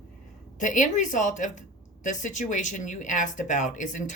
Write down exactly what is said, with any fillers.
The end result of the situation you asked about is entirely